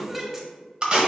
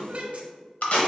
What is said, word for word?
(no speech)